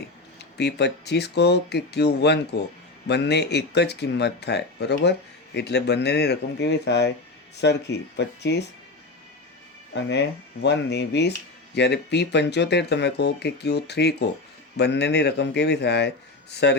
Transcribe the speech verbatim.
પી પચીસ કહો કે ક્યુ વન કહો, બંને એક જ કિંમત થાય, બરાબર. એટલે બંનેની રકમ કેવી થાય? સરખી. પચીસ અને વનની વીસ. જ્યારે પી પંચોતેર તમે કહો કે ક્યુ થ્રી કહો, બંનેની રકમ કેવી થાય? સરખી.